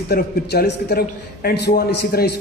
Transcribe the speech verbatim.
तरफ, फिर चालीस की तरफ एंड सो ऑन। इसी तरह इस